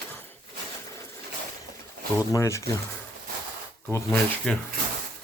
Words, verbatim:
Тут маячки. Тут маячки.